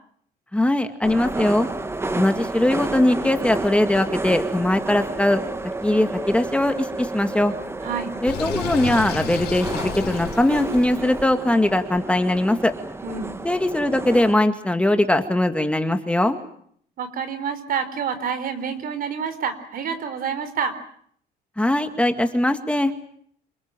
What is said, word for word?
はい、ありますよ。同じ種類ごとにケースやトレイで分けて手前から使う先入れ先出しを意識しましょう。はい。冷凍保存やラベルで日付と中身を記入すると管理が簡単になります。うん。整理するだけで毎日の料理がスムーズになりますよ。わかりました。今日は大変勉強になりました。ありがとうございました。はい、どういたしまして。